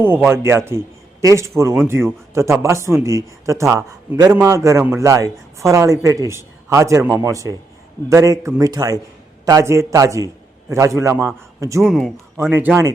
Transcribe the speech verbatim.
વાગ્યાથી ટેસ્ટફુલ ઊંધિયું તથા બાસુંદી તથા ગરમા ગરમ લાઈ ફરાળી પેટીસ હાજરમાં મળશે. દરેક મીઠાઈ તાજે તાજી, રાજુલામાં જૂનું અને જાણીતું